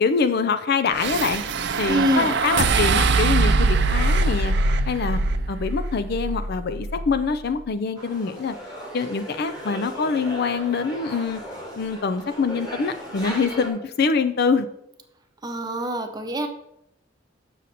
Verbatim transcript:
Kiểu, nhiều người họ khai đại á bạn, thì nó Ừm. khá là phiền, kiểu như, nhiều khi bị khóa nè, hay là, ờ, bị mất thời gian hoặc là bị xác minh nó sẽ mất thời gian. Cho nên mình nghĩ là trên những cái app mà nó có liên quan đến, ừm, ừm, cần xác minh danh tính á, thì nên hy sinh chút xíu riêng tư. Ờ, có nghĩa